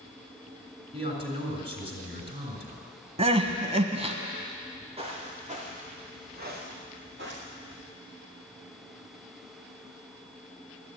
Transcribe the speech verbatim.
He ought to know that she's in your automaton.